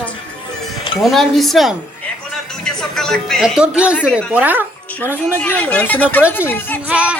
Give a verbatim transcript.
Phone আর বিশ্রাম এখন আর দুইটা সপ্তাহ লাগবে। তোর কি হয়েছে রে? পড়া পড়াশোনা কি হলো? পড়াশোনা করেছিস? হ্যাঁ।